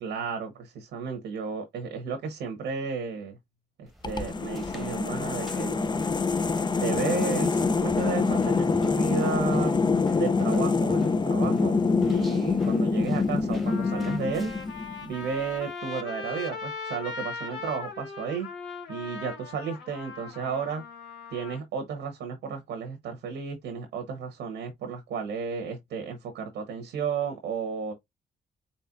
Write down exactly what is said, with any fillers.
Claro, precisamente. Yo, es, es lo que siempre este, me dice mi hermana de que debes, siempre te debes mantener tu vida del trabajo en el trabajo y cuando llegues a casa o cuando salgas de él, vive tu verdadera vida, pues. O sea, lo que pasó en el trabajo pasó ahí y ya tú saliste, entonces ahora tienes otras razones por las cuales estar feliz, tienes otras razones por las cuales este, enfocar tu atención o